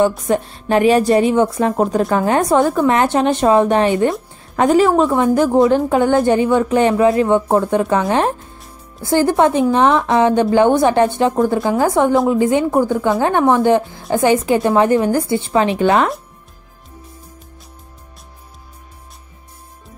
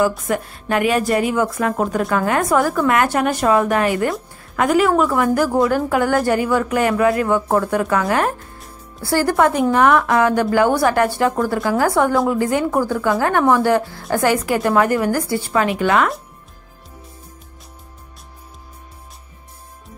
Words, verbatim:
Works நிறைய ஜெரி ஒர்க்ஸ்லாம் கொடுத்துருக்காங்க. So அதுக்கு மேட்சான ஷால் தான் இது. அதுலேயும் உங்களுக்கு வந்து கோல்டன் கலரில் ஜெரி ஒர்க்கில் எம்ப்ராய்டரி ஒர்க் கொடுத்துருக்காங்க. ஸோ இது பார்த்தீங்கன்னா அந்த ப்ளவுஸ் அட்டாச்சாக கொடுத்துருக்காங்க. ஸோ அதில் உங்களுக்கு டிசைன் கொடுத்துருக்காங்க. நம்ம அந்த சைஸ்க்கு ஏற்ற மாதிரி வந்து ஸ்டிச் பண்ணிக்கலாம்.